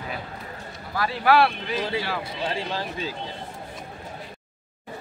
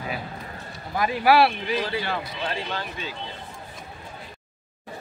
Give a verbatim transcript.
है। हमारी मांग हमारी मांग